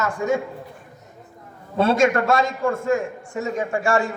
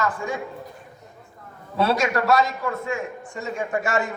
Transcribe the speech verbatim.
আছে রে অমুকে একটা বাড়ি করছে ছেলেকে একটা গাড়ি